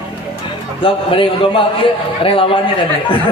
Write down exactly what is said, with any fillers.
So, mereka ngomong relawannya tadi.